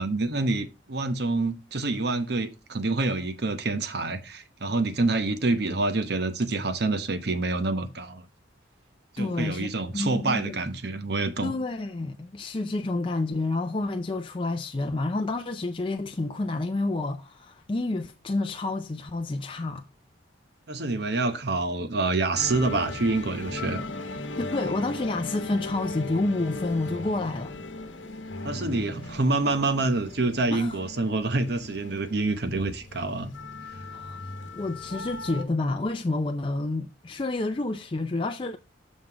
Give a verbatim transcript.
那那你万中就是一万个，肯定会有一个天才，然后你跟他一对比的话，就觉得自己好像的水平没有那么高了，就会对，是，有一种挫败的感觉。我也懂。对，是这种感觉。然后后面就出来学了嘛。然后当时其实觉得也挺困难的，因为我英语真的超级超级差。但是你们要考呃雅思的吧？去英国留学。对，我当时雅思分超级低，五分我就过来了。但是你慢慢慢慢的就在英国生活了一段时间，你的英语肯定会提高啊。我其实觉得吧，为什么我能顺利的入学，主要是